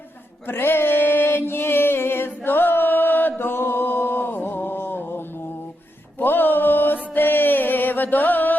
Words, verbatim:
приніс додому, пустив до